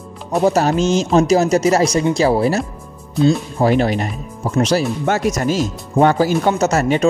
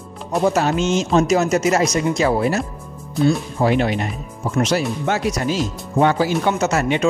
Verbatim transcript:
अब त हामी अन्त्य अन्त्यतिर आइसक्यौँ क्या हो हैन? होइन होइन भक्नुस् है, बाँकी छ नि उहाँको इन्कम तथा नेट